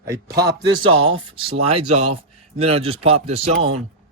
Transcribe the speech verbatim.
I pop this off, slides off, and then I just pop this on,